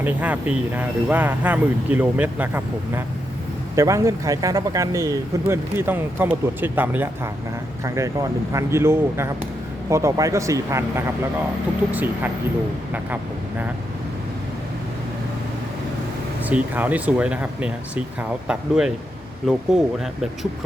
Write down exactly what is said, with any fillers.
ในห้าปีนะหรือว่า ห้าหมื่น กิโลเมตรนะครับผมนะแต่ว่าเงื่อนไขการรับประกันนี่เพื่อนๆพี่ต้องเข้ามาตรวจเช็คตามระยะทางนะฮะครั้งแรกก็ หนึ่งพัน กิโลนะครับพอต่อไปก็ สี่พัน นะครับแล้วก็ทุกๆ สี่พัน กิโลนะครับผมนะฮะสีขาวนี่สวยนะครับเนี่ยสีขาวตัดด้วยโลโก้นะฮะแบบชุบ